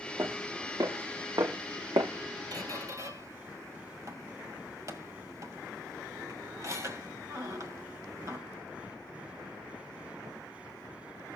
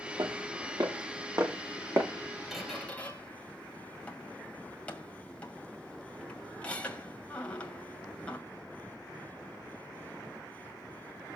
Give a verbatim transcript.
(no speech)